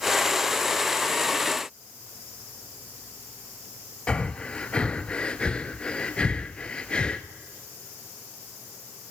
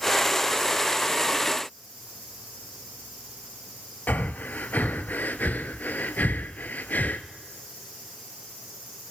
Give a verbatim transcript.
(no speech)